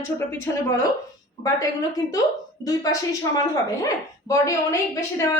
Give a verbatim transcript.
ছোট পিছনে বড়, বাট এগুলো কিন্তু দুই পাশেই সমান হবে। হ্যাঁ, বডি অনেক বেশি দেওয়া